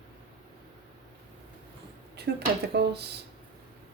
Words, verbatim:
Two Pentacles,